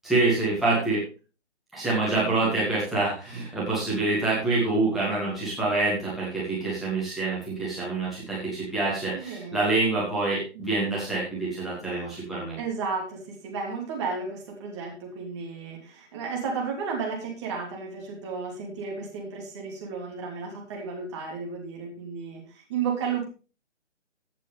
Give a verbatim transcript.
Sì, sì, infatti siamo già pronti a questa, ehm, possibilità qui, comunque a noi non ci spaventa perché finché siamo insieme, finché siamo in una città che ci piace, la lingua poi vien da sé, quindi ci adatteremo sicuramente. Esatto, sì, sì. Beh, è molto bello questo progetto, quindi è è stata proprio una bella chiacchierata, mi è piaciuto sentire queste impressioni su Londra, me l'ha fatta rivalutare devo dire, quindi in bocca al lu